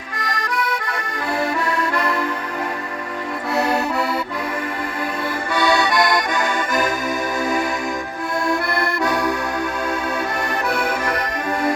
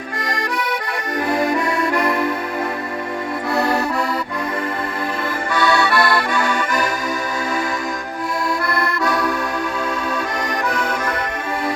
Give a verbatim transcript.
(no speech)